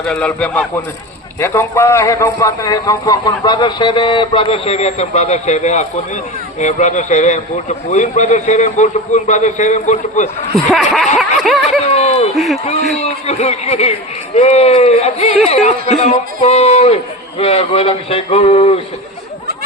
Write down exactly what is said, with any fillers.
Lalbema kun hetong pa hetong pa hetong pa kun brother sere brother sere tem brother sere akun eh brother sere and bolt puin brother sere and bolt puin brother sere and bolt puin eh adi ang kana umpoy golang segus